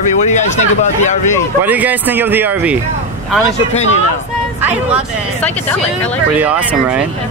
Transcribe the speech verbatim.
What do you guys think about the R V? What do you guys think of the R V? Honest opinion now. I love it. It's psychedelic. I like it. Pretty awesome, right?